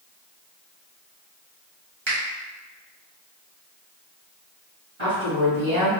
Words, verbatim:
Afterward, the